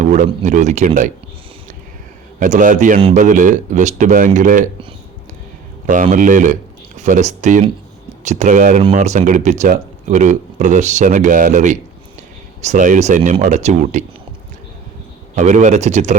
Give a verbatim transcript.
ഭരണകൂടം നിരോധിക്കുകയുണ്ടായി. ആയിരത്തി തൊള്ളായിരത്തി എൺപതിൽ വെസ്റ്റ് ബാങ്കിലെ റാമല്ലയിൽ ഫലസ്തീൻ ചിത്രകാരന്മാർ സംഘടിപ്പിച്ച ഒരു പ്രദർശന ഗാലറി ഇസ്രായേൽ സൈന്യം അടച്ചുപൂട്ടി. അവർ വരച്ച ചിത്ര